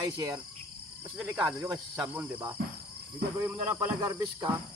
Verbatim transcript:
Sir, mas delikado yung kasi sabon, di ba? Di gagawin mo na lang pala garbage ka,